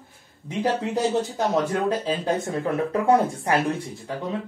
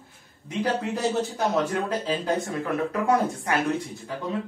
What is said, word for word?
दीटा P type अछि ता मझिरे गोटे एन टाइप सेमीकंडक्टर कोन अछि सैंडविच अछि ताको हम